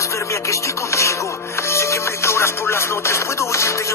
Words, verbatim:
verme aquí estoy contigo. Sé que me lloras por las noches, puedo oírte.